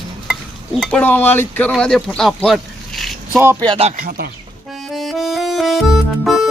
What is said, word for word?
ઉપડવા વાળી કરવા દે ફટાફટ સો પેડા ખાતા